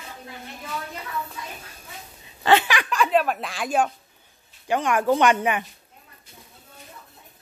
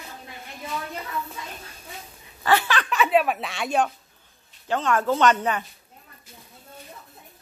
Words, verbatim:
Đeo mặt nạ vô chỗ ngồi của mình nè.